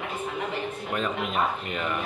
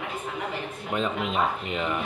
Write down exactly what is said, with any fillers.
Di sana banyak minyak. Banyak minyak, iya.